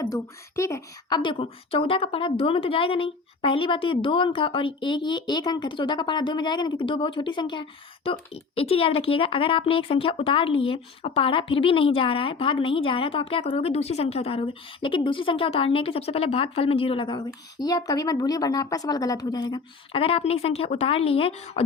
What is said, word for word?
दो, ठीक है। अब देखो चौदह का पढ़ा दो में तो जाएगा नहीं, पहली बात तो ये दो अंक है और एक ये एक अंक है, तो चौदह का पढ़ा दो में जाएगा नहीं क्योंकि दो बहुत छोटी संख्या है। तो एक चीज़ याद रखिएगा, अगर आपने एक संख्या उतार ली है और पढ़ा फिर भी नहीं जा रहा है, भाग नहीं जा रहा है, तो आप क्या करोगे, दूसरी संख्या उतारोगे। लेकिन दूसरी संख्या उतारने के सबसे पहले भागफल में जीरो लगाओगे, ये आप कभी मत भूलिए वरना आपका सवाल गलत हो जाएगा। अगर आपने एक संख्या उतार ली है और